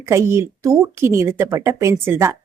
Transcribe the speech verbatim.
கையில் தூக்கி நிறுத்தப்பட்ட பென்சில் தான்.